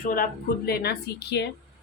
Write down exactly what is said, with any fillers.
आप खुद लेना सीखिए।